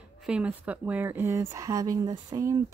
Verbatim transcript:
Famous Footwear is having the same